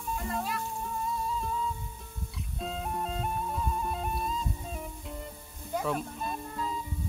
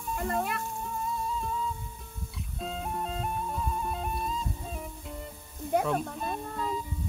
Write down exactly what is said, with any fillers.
Emangnya dia